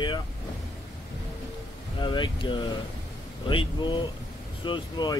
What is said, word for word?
avec euh, Ritmo, sauce morée.